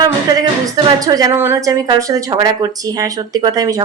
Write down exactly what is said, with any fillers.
মুখটা দেখে বুঝতে পারছো যেন মনে হচ্ছে আমি কারোর সাথে ঝগড়া করছি। হ্যাঁ, সত্যি কথা আমি